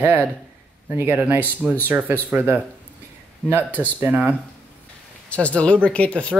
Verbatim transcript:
head. Then you got a nice smooth surface for the nut to spin on. It says to lubricate the thread.